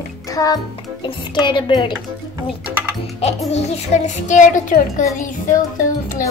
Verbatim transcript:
Tom and scare the birdie. And he's gonna scare the turtle because he's so, so slow.